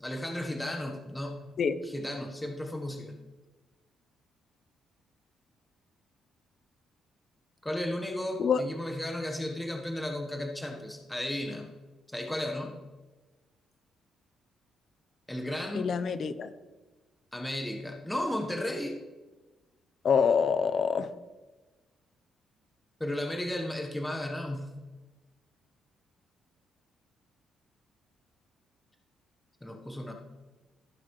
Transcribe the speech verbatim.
Alejandro Gitano, no, Sí. Gitano, siempre fue música. ¿Cuál es el único Hubo- equipo mexicano que ha sido tricampeón de la CONCACAF Champions? Adivina. ¿Sabéis cuál es o no? El El Gran América. América. No, Monterrey. Oh. Pero el América es el, ma- el que más ha ganado. Se nos puso una